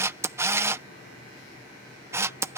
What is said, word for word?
(no speech)